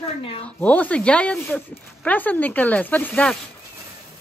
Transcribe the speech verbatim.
Now. Oh, it's a giant present, Nicholas. What is that?